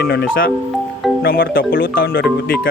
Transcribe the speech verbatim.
Indonesia nomor dua puluh tahun dua ribu tiga